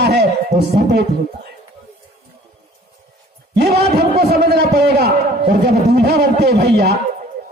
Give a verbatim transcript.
है वो सफेद होता है। ये बात हमको समझना पड़ेगा। और जब दूल्हा बनते भैया